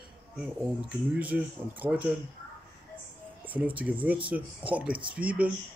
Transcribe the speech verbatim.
und Gemüse und Kräutern, vernünftige Würze, ordentlich Zwiebeln.